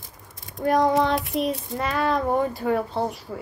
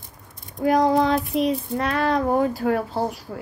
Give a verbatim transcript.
Real Nazis now want to oppose free.